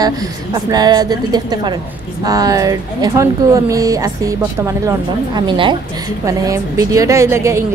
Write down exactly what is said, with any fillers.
আপনারা যদি দেখতে পারেন। আর এখনকু আমি আছি বর্তমানে লন্ডন, আমি নাই মানে ভিডিওটা এই লাগে